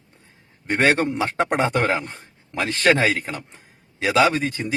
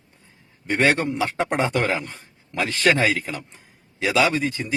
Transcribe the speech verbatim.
വിവേകം നഷ്ടപ്പെടാത്തവരാണ്. മനുഷ്യനായിരിക്കണം. യഥാവിധി ചിന്തി